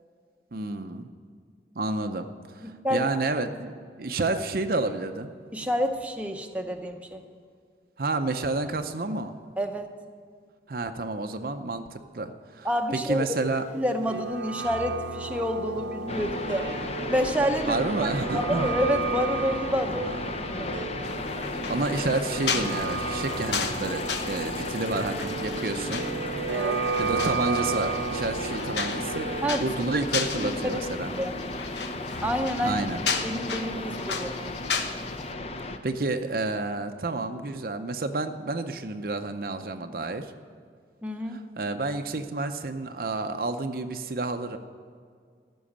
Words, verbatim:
Hmm, anladım. Dikkat, Yani evet. İşaret fişeği de alabilirdin. işaret fişeği işte dediğim şey. Ha, meşaleden kastın o mu? Evet. Ha, tamam, o zaman mantıklı. Abi Peki şey, özür mesela dilerim, adının işaret fişeği olduğunu bilmiyordum da. Meşale harbi dedim mi? aklıma. Evet, varın onun da adı. Ona işaret fişeği deniyor, evet. Fişek yani, böyle e, fitili var, hani yakıyorsun. Evet. Ya da tabancası var. İşaret fişeği tabancası. Ha, Vurduğunda da yukarı fırlatıyor mesela. aynen aynen. Aynen. Benim benim gibi. Peki eee, tamam, güzel. Mesela ben ben de düşündüm biraz hani ne alacağıma dair. Hı hı. Eee, ben yüksek ihtimal senin aa, aldığın gibi bir silah alırım.